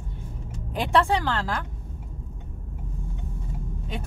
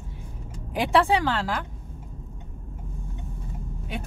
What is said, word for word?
Esta semana